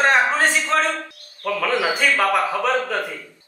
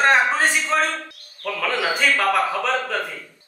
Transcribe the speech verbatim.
આપણને શીખવાડ્યું પણ મને નથી પાપા, ખબર જ નથી.